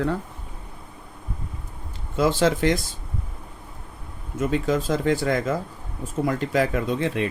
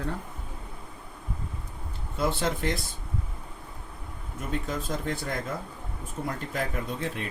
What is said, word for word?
ना curve surface, जो भी कर्व सरफेस रहेगा उसको मल्टीप्लाई कर दोगे रेड